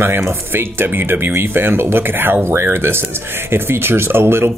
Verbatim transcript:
I am a fake W W E fan, but look at how rare this is. It features a little